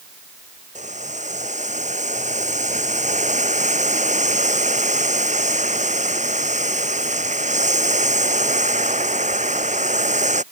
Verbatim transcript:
(no speech)